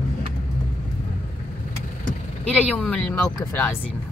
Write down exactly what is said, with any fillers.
إلى يوم الموقف العظيم.